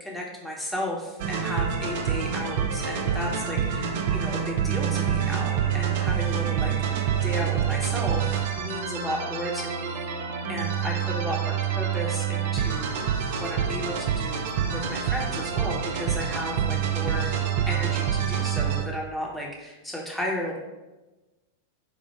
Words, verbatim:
connect myself and have a day out, and that's like, you know, a big deal to me now. And having a little like day out with myself means a lot more to me, and I put a lot more purpose into what I'm able to do with my friends as well, because I have like more energy to do so, that I'm not like so tired